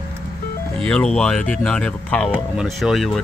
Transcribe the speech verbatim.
The yellow wire did not have a power. I'm going to show you what